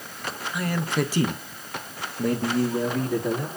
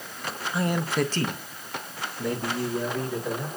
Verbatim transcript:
I am thirteen. Maybe you will read it aloud.